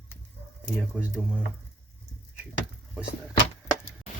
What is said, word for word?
Якось думаю, чи ось так.